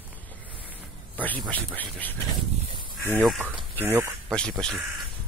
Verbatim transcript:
Пошли, пошли, пошли, пошли, пошли. Денек, денек, пошли, пошли.